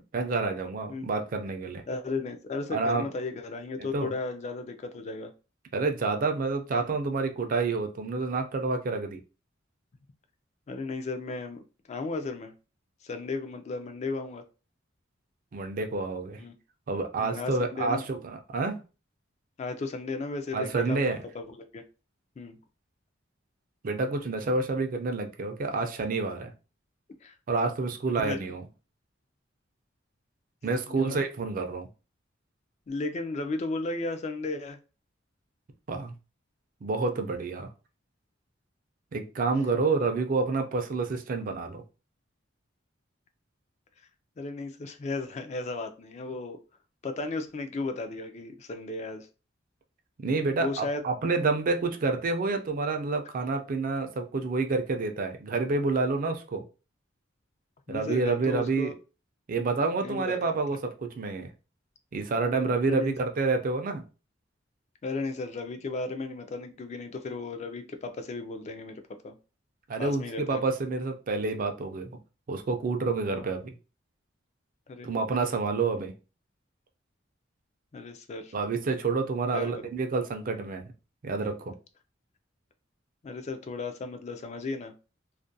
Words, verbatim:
मैं घर आ जाऊंगा हम्म। बात करने के लिए। अरे नहीं, अरे सर घर आराम। मत आइए, घर आएंगे ये तो तो थोड़ा ज्यादा दिक्कत हो जाएगा। अरे ज्यादा मैं तो चाहता हूँ तुम्हारी कुटाई हो, तुमने तो नाक कटवा के रख दी। अरे नहीं सर, मैं आऊँगा सर, मैं संडे को मतलब मंडे को आऊँगा। मंडे को आओगे? हम्म। अब हम्म, आज आज तो संडे है आज ना। शुक्र हाँ? आज तो संडे है ना, वैसे आज लेके संडे जाऊंगा, है। पापा बोलेंगे। हम्म। बेटा कुछ नशा वशा भी करने लग गए हो क्या? आज शनिवार है और आज तुम स्कूल आया नहीं हो। मैं स्कूल से ही यार, फोन कर रहा हूँ। लेकिन रवि तो बोला कि आज संडे है। वाह, बहुत बढ़िया। एक काम करो, रवि को अपना पर्सनल असिस्टेंट बना लो। अरे नहीं सर, ऐसा ऐसा बात नहीं है वो। पता नहीं उसने क्यों बता दिया कि संडे है आज। नहीं बेटा, वो अप, शायद। अपने दम पे कुछ करते हो या तुम्हारा मतलब खाना पीना सब कुछ वही करके देता है? घर पे बुला लो ना उसको। नहीं रवि सर, घर रवि तो रवि। उसको ये बताऊंगा नहीं तुम्हारे बुलाया पापा को जाता। सब कुछ मैं। ये सारा टाइम रवि नहीं रवि सर। करते रहते हो ना। अरे नहीं सर, रवि के बारे में नहीं बताना, क्योंकि नहीं तो फिर वो रवि के पापा से भी बोल देंगे, मेरे पापा अरे पास में ही उसके रहते हैं। पापा से मेरे साथ पहले ही बात हो गई हो। उसको कूट रहोगे घर पे अभी। अरे तुम अपना नहीं। संभालो अभी। अरे सर। भाभी से छोड़ो, तुम्हारा क्या अगला दिन करूं। भी कल संकट में है। याद रखो। अरे सर, थोड़ा सा मतलब समझिए ना।